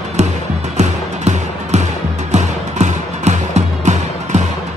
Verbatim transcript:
(no speech)